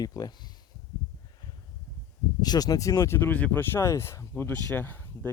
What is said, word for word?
Що ж, на цій ноті, друзі, прощаюсь. Буду ще